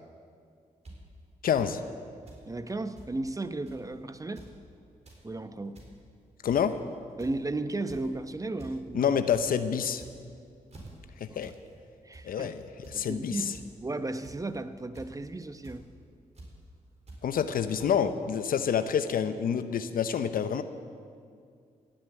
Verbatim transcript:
quinze. Il y en a quinze. La ligne cinq, elle est opérationnelle? Ou elle est en travaux? Comment? La, la ligne quinze, elle est opérationnelle ou non? Non, mais t'as sept bis. Et ouais, il y a sept bis. Ouais, bah si c'est ça, t'as treize bis aussi. Hein. Comme ça, treize bis? Non, ça c'est la treize qui a une autre destination, mais t'as vraiment...